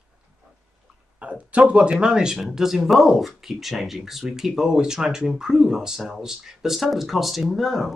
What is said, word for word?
Uh, top body management does involve keep changing, because we keep always trying to improve ourselves, but standard costing, no.